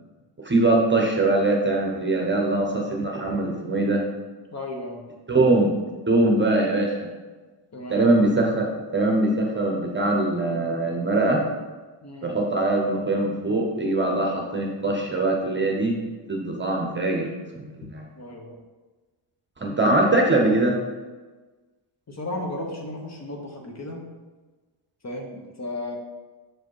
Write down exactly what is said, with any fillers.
وفي بقى الطشه بقى اللي هي تعمل فيها، لا اللهم صل على سيدنا محمد، اسمه ايه ده؟ ايوه. التوم، التوم بقى يا باشا. تمام. تقريبا بيسخن تقريبا بيسخن بتاع ال- المرقه، مم. ويحط عليها الملوخيه من فوق، يجي بعدها حاطين الطشه بقى اللي هي دي، تدي طعم فاجر اقسم بالله. ايوه. انت عملت اكل قبل كده؟ بصراحه ما جربتش ان انا اخش المطبخ قبل كده، فاهم؟ ف